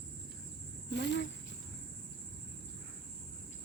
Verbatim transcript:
Mana?